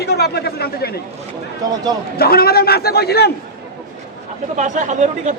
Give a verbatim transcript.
কি করব আপনার কাছে জানতে চাই না। চলো চলো, যখন আমাদের মারতে কইছিলেন আপনি তো বাসায় হালুয়া রুটি